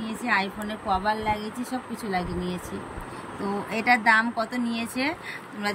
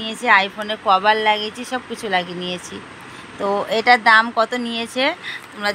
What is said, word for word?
নিয়েছি, আইফোনের কভার লাগিয়েছি, সব কিছু লাগিয়ে নিয়েছি। তো এটার দাম কত নিয়েছে তোমরা